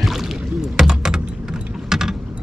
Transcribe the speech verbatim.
(no speech)